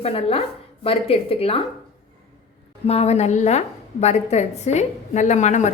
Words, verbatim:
இப்போ நல்லா வறுத்து எடுத்துக்கலாம். மாவை நல்லா வறுத்தாச்சு, நல்ல மணம்